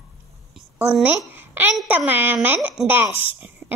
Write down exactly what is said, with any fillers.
ഒന്ന്, and the mammon dash.